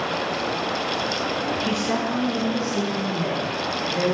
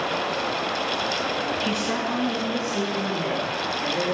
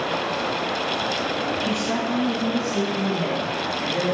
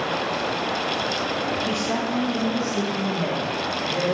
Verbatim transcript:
He sat on the seat in the middle.